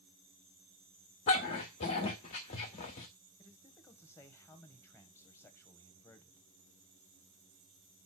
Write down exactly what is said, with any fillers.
It is difficult to say how many tramps are sexually inverted.